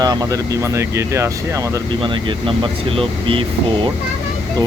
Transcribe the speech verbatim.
আমাদের বিমানের গেটে আসি। আমাদের বিমানের গেট নাম্বার ছিল বি ফোর। তো